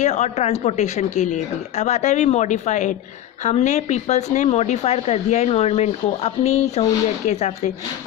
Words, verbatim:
और ट्रांसपोर्टेशन के लिए भी। अब आता है भी मॉडिफाइड, हमने पीपल्स ने मॉडिफाई कर दिया इन्वायरमेंट को अपनी सहूलियत के हिसाब से।